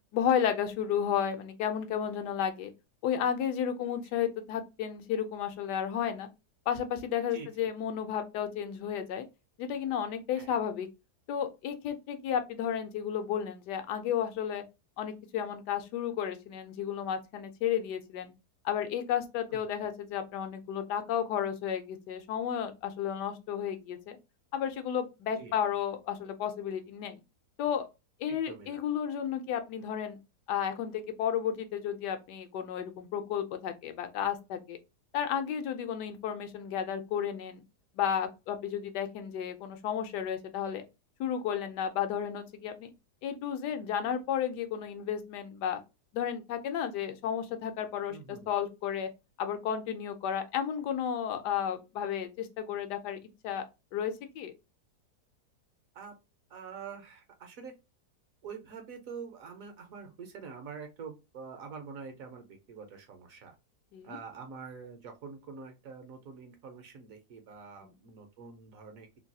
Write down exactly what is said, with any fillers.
ভয় লাগা শুরু হয়। মানে কেমন, কেমন যেন লাগে। ওই আগে যেরকম উৎসাহিত থাকতেন সেরকম আসলে আর হয় না। পাশাপাশি দেখা জি, যাচ্ছে জি। যে মনোভাবটাও চেঞ্জ হয়ে যায়। যেটা কিনা অনেকটাই হ্যাঁ, স্বাভাবিক। তো এই ক্ষেত্রে কি আপনি ধরেন যেগুলো বললেন যে আগেও আসলে অনেক কিছু এমন কাজ শুরু করেছিলেন যেগুলো মাঝখানে ছেড়ে দিয়েছিলেন। আবার এই হুম, কাজটাতেও দেখা যাচ্ছে যে আপনার অনেকগুলো টাকাও খরচ হয়ে গেছে, সময়ও আসলে নষ্ট হয়ে গিয়েছে। আবার সেগুলো ব্যাক জি, পাওয়ারও আসলে পসিবিলিটি নেই। তো এর একদমই না। এগুলোর জন্য কি আপনি ধরেন আ এখন থেকে পরবর্তীতে যদি আপনি কোনো এরকম প্রকল্প থাকে বা কাজ থাকে, তার আগে যদি কোনো ইনফরমেশন গ্যাদার করে নেন বা আপনি যদি দেখেন যে কোনো সমস্যা রয়েছে তাহলে শুরু করলেন না বা ধরেন হচ্ছে গিয়ে আপনি A to Z জানার পরে গিয়ে কোনো ইনভেস্টমেন্ট বা ধরেন থাকে না যে সমস্যা থাকার পরেও হুম, সেটা হুম। সলভ করে আবার কন্টিনিউ করা এমন কোনো আ ভাবে চেষ্টা করে দেখার ইচ্ছা রয়েছে কি? আপ আহ আসলে ওইভাবে তো আমা আমার হইছে না। আমার একটা আ আমার মনে হয় এটা আমার ব্যক্তিগত সমস্যা। জি। আ আমার যখন কোনো একটা নতুন ইনফরমেশন দেখি বা নতুন ধরনের কি